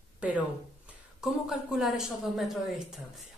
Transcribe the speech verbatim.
Pero, ¿cómo calcular esos dos metros de distancia?